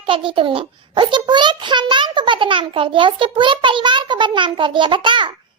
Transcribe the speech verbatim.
कर दी तुमने, उसके पूरे खानदान को बदनाम कर दिया, उसके पूरे परिवार को बदनाम कर दिया। बताओ